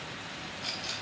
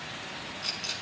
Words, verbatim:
(no speech)